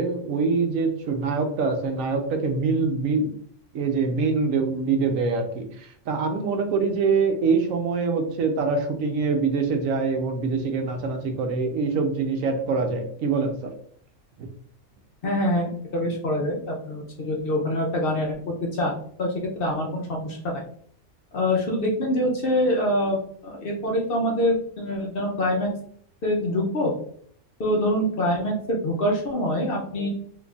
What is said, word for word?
ওই যে চ- নায়কটা আছে নায়কটাকে মিল মিল এই যে মেইন লিডে দেয় আর কি। তা আমি মনে করি যে এই সময়ে হচ্ছে তারা শুটিং এ বিদেশে যায় এবং বিদেশে গিয়ে নাচানাচি করে, এইসব জিনিস অ্যাড করা যায়, কি বলেন স্যার? হ্যাঁ হ্যাঁ হ্যাঁ, এটা বেশ করা যায়। তারপরে হচ্ছে যদি ওখানে একটা গান অ্যাড করতে চান তো সেক্ষেত্রে আমার কোনো সমস্যা নাই। আহ, শুধু দেখবেন যে হচ্ছে আহ, এরপরে তো আমাদের আহ, যেন ক্লাইম্যাক্স ঢুকবো। তো ধরুন ক্লাইম্যাক্সে ঢোকার সময় আপনি